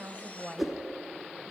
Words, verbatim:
sebuah